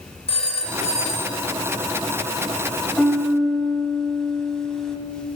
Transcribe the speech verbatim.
(no speech)